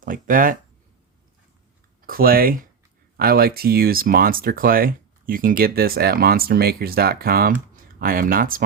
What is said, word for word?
like that. Clay, I like to use Monster Clay. You can get this at monster makers dot com. I am not sponsored.